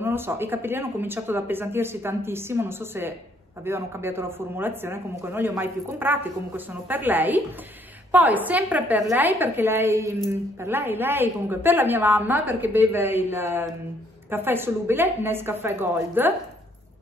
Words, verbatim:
Non lo so, i capelli hanno cominciato ad appesantirsi tantissimo, non so se avevano cambiato la formulazione, comunque non li ho mai più comprati, comunque sono per lei. Poi sempre per lei, perché lei, per lei, lei comunque per la mia mamma, perché beve il um, caffè solubile, Nescafè Gold,